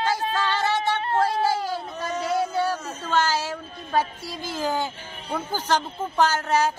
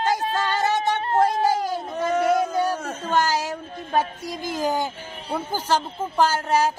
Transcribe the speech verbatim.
कई सहारा था, कोई नहीं है, उनका बेल है, विधवा है, उनकी बच्ची भी है, उनको सबको पाल रहा है।